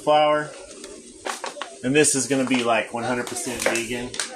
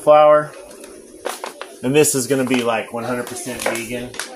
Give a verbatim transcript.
flour. And this is going to be like one hundred percent vegan.